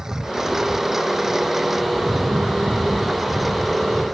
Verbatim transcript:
(no speech)